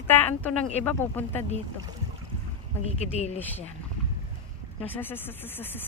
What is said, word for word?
Taan to ng iba pupunta dito. Magikidilis yan. Nasasasasasasas.